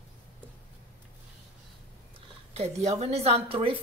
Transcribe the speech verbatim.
Okay, the oven is on three